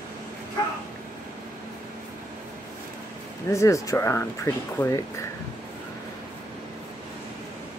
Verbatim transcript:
This is drying pretty quick.